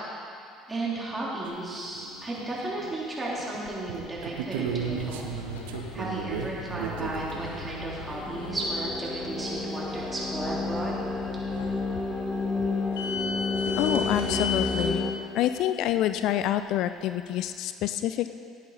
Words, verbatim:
And hobbies. I'd definitely try something new that I couldn't do at home. Have you ever thought about what kind of hobbies or activities you'd want to explore abroad? Oh, absolutely. I think I would try outdoor activities specific